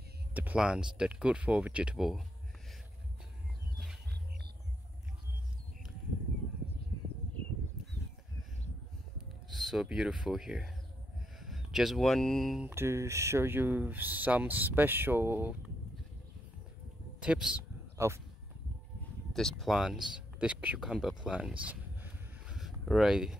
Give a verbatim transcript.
the plants that good for vegetable. So beautiful here. Just want to show you some special tips of these plants, these cucumber plants. Right,